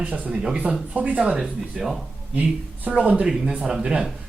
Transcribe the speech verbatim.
하셨으니 여기서 소비자가 될 수도 있어요. 이 슬로건들을 읽는 사람들은